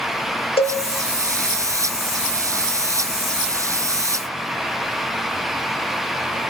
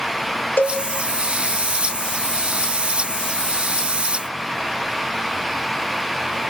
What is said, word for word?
(no speech)